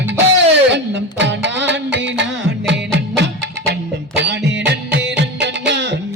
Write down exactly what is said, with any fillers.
(no speech)